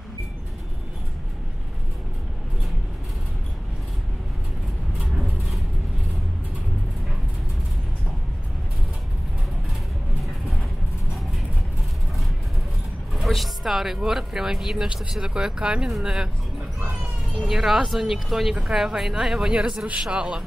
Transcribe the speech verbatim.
Очень старый город, прямо видно, что все такое каменное. И ни разу никто, никакая война его не разрушала.